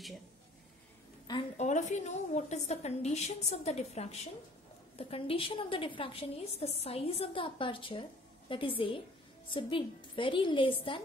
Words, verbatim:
And all of you know what is the conditions of the diffraction. The condition of the diffraction is the size of the aperture, that is A, should be very less than